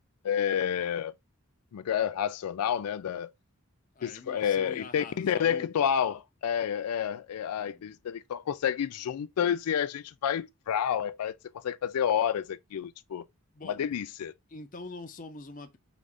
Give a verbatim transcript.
é, como é que é? racional, né? Da, emoção, é, intelectual. É, é, é, a inteligência intelectual consegue ir juntas e a gente vai... Vrau, parece que você consegue fazer horas aquilo. Tipo, Bom, uma delícia. Então não somos uma